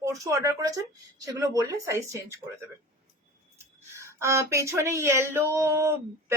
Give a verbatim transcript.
পরশু অর্ডার করেছেন সেগুলো বললে সাইজ চেঞ্জ করে দেবে। পেছনে ইয়েলো